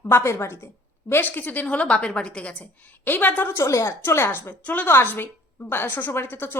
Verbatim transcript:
বাপের বাড়িতে, বেশ কিছুদিন হলো বাপের বাড়িতে গেছে। এইবার ধরো চলে চলে আসবে, চলে তো আসবেই, শ্বশুরবাড়িতে তো